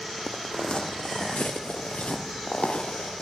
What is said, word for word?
(no speech)